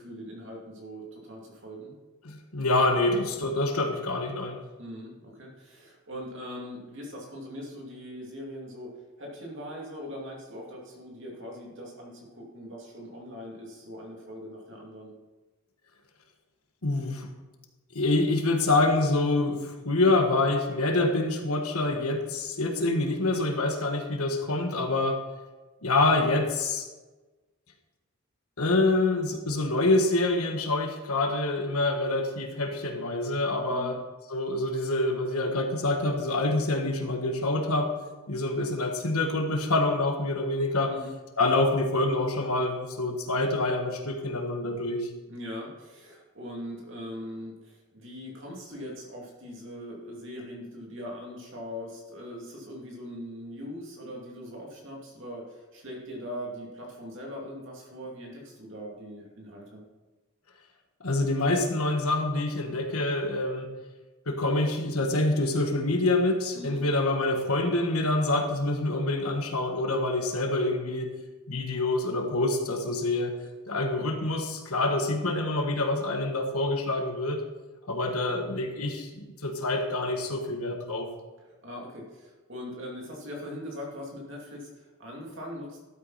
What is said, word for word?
Gefühl, den Inhalten so total zu folgen? Ja, ne, das da das stört mich gar nicht, nein. Mhm, okay. Und, ähm, wie ist das? Konsumierst du die Serien so häppchenweise oder neigst du auch dazu, dir quasi das anzugucken, was schon online ist, so eine Folge nach der anderen? Uff. I ich würde sagen, so früher war ich mehr der Binge-Watcher, jetzt jetzt irgendwie nicht mehr so. Ich weiß gar nicht, wie das kommt, aber ja, jetzt äh, so so neue Serien schaue ich grade immer relativ häppchenweise, aber so so diese, was ich ja grad gesagt habe, diese alten Serien, die ich schon mal geschaut habe, die so 'n bisschen als Hintergrundbeschallung laufen, mehr oder weniger, Mhm. da laufen die Folgen auch schon mal so zwei, drei am Stück hintereinander durch. Ja. Und, ähm, wie kommst du jetzt auf diese Serien, die du dir anschaust? Äh, ist das irgendwie so 'n News oder die du so aufschnappst oder schlägt dir da die Plattform selber irgendwas vor? Wie entdeckst du da die Inhalte? Also, die meisten neuen Sachen, die ich entdecke, ähm, bekomme ich tatsächlich durch Social Media mit. Mhm. Entweder weil meine Freundin mir dann sagt: „Das muss ich mir unbedingt anschauen“, oder weil ich selber irgendwie Videos oder Posts dazu sehe. Der Algorithmus, klar, da sieht man immer mal wieder, was einem da vorgeschlagen wird, aber da lege ich zurzeit gar nicht so viel Wert drauf. Ah, okay. Und, ähm, jetzt hast du ja vorhin gesagt, du hast mit Netflix angefangen. Nutzt